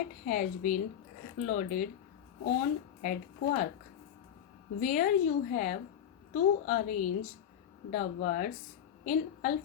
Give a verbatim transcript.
that has been uploaded on AdQuark, where you have to arrange the words in alphabetical